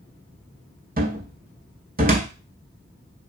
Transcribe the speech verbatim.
(no speech)